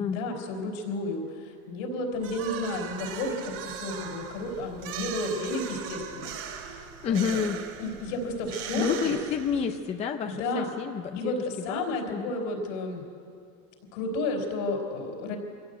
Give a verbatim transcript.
Да, все вручную. Не было там, я не знаю, доходов как-то сложно было. А, не было денег, естественно. Угу. И я просто в шоке. Ну, вы все вместе, да, ваши да. соседи, и вот самое бабушки. Такое вот э, крутое, что э,